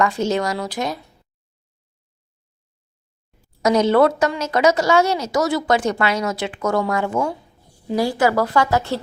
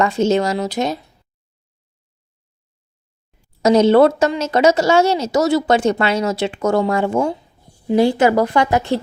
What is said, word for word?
બાફી લેવાનું છે અને લોટ તમને કડક લાગે ને તો જ ઉપરથી પાણીનો ચટકોરો મારવો, નહીંતર બફાતા ખીચ